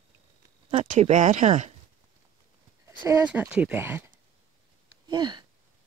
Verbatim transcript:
Not too bad, huh? See, that's not too bad. Yeah.